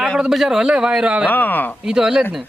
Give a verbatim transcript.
આકડો તો બજારો હલે વાયરો આવે ઈ તો હલે જ ને